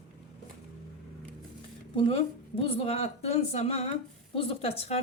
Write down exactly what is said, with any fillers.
Bunu buzluğa attığın zaman buzlukta çıkar.